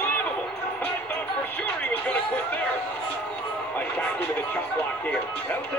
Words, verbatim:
Unbelievable. I thought for sure he was going to quit there. Attack into the chop block here.